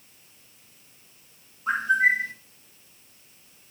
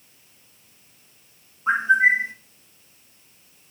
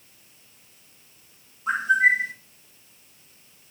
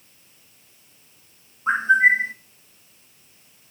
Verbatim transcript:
(no speech)